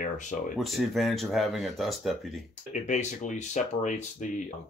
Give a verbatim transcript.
there. So it, what's the it, advantage of having a dust deputy? It basically separates the um,